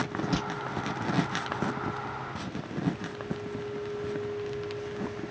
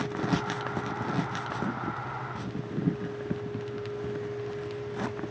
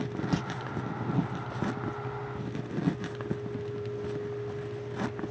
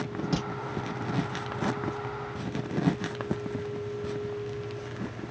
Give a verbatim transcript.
(no speech)